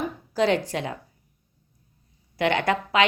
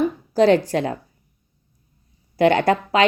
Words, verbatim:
करत चला. तर आता पाय